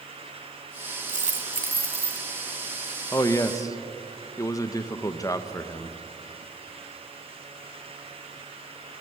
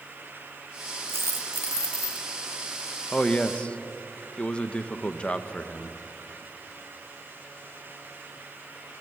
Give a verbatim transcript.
Oh yes, it was a difficult job for him.